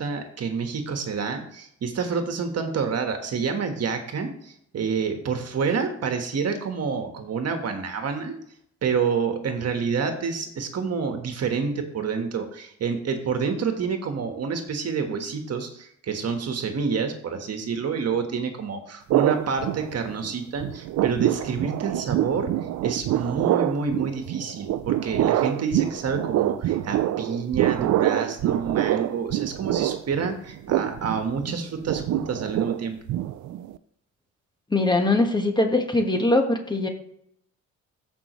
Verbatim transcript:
fruta que en México se da, y esta fruta es un tanto rara. Se llama yaca. Eh, por fuera pareciera como, como una guanábana, pero en realidad es, es como diferente por dentro. En- eh, por dentro tiene como una especie de huesitos que son sus semillas, por así decirlo, y luego tiene como una parte carnosita, pero describirte el sabor es muy, muy, muy difícil, porque la gente dice que sabe como a piña, durazno, mango, o sea, es como si supiera a, a muchas frutas juntas al mismo tiempo. Mira, no necesitas describirlo porque yo